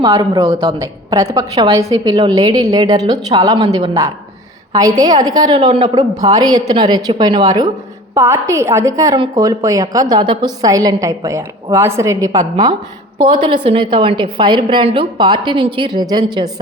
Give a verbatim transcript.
మారుమ్రోగుతోంది. ప్రతిపక్ష వైసీపీలో లేడీ లీడర్లు చాలామంది ఉన్నారు. అయితే అధికారంలో ఉన్నప్పుడు భారీ ఎత్తున రెచ్చిపోయిన వారు పార్టీ అధికారం కోల్పోయాక దాదాపు సైలెంట్ అయిపోయారు. వాసిరెడ్డి పద్మ, పోతుల సునీత వంటి ఫైర్ బ్రాండ్లు పార్టీ నుంచి రిజైన్ చేశారు.